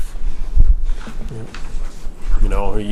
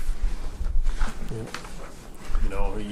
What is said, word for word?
You know,